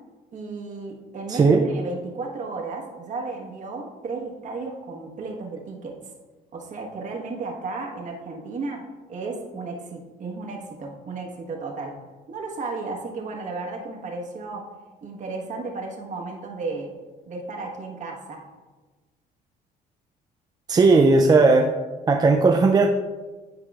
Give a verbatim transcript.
y en menos de Sí, veinticuatro horas ya vendió tres estadios completos de tickets. O sea que realmente acá en Argentina es un éxito, es un éxito, un éxito total. No lo sabía, así que bueno, la verdad que me pareció interesante para esos momentos de, de estar aquí en casa. sí, o sea, acá en Colombia